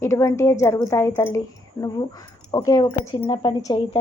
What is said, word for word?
ఇటువంటివే జరుగుతాయి తల్లి. నువ్వు ఒకే ఒక చిన్న పని చెయ్యి తల్లి.